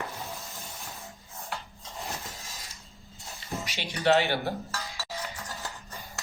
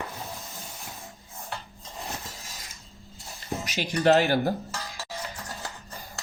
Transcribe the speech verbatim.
Bu şekilde ayrıldı.